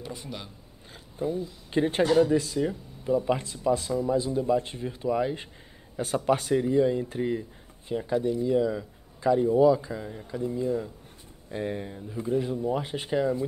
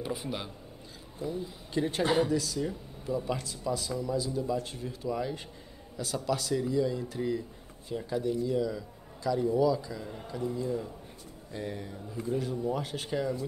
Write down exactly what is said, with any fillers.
aprofundado. Então, queria te agradecer pela participação em mais um Debate Virtuais, essa parceria entre enfim, a Academia Carioca e a Academia é, do Rio Grande do Norte, acho que é muito